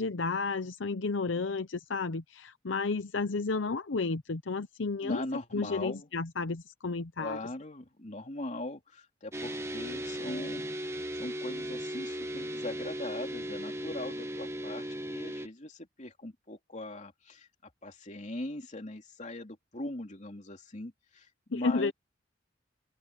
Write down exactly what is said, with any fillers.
de idade, são ignorantes, sabe. Mas às vezes eu não aguento, então assim, eu não Ah, sei como normal. gerenciar, sabe, esses comentários. Claro, normal, até porque são são coisas, assim, super desagradáveis, é natural da tua parte que às vezes você perca um pouco a a paciência, né, e saia do prumo, digamos assim, É mas ver